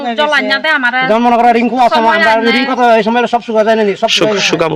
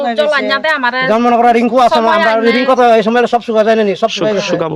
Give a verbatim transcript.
জল আনতে আমারে জন্ম করা রিংকু আছে আমরা রিং কত এই সময় সব শুকা যায় না সব শুকা